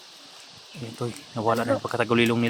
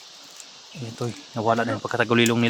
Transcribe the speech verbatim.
Ito, nawala na yung pagkatagulilong nila.